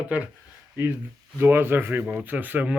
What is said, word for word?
і два зажима. Оце все в